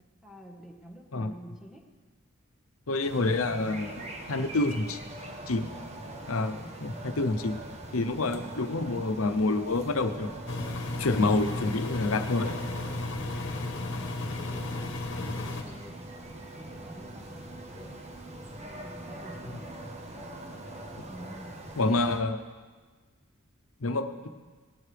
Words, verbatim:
À, để nắm được Ờ, phần chín ấy. tôi đi hồi đấy là hai mươi tư tháng chín, à, hai mươi tư tháng chín thì lúc mà đúng là mùa và mùa lúa bắt đầu chuyển màu, chuẩn bị gặt thôi. Ủa mà nếu mà